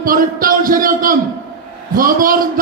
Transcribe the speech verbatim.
পরেরটাও সেরকম। খবর